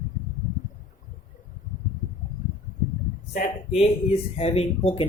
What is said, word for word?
Set A is having okay